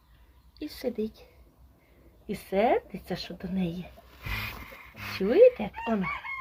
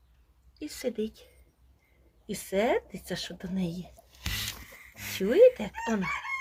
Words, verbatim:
І сидить. І сердиться, що до неї. Чуєте, як вона